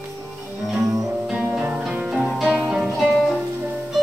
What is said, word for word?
(no speech)